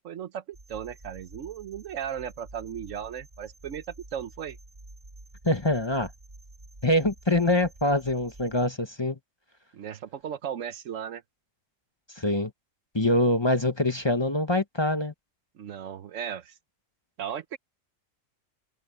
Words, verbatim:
foi no tapetão, né, cara? Eles não, não ganharam, né, pra estar no Mundial, né? Parece que foi meio tapetão, não foi? Ah, sempre, né? Fazem uns negócios assim. Né? Só pra colocar o Messi lá, né? Sim. E o, mas o Cristiano não vai estar, né? Não, é. Tá onde